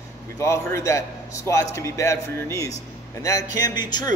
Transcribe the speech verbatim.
We've all heard that squats can be bad for your knees, and that can be true.